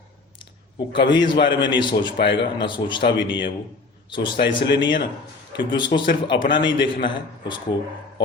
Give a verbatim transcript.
वो कभी इस बारे में नहीं सोच पाएगा, ना सोचता भी नहीं है। वो सोचता इसलिए नहीं है ना क्योंकि उसको सिर्फ अपना नहीं देखना है, उसको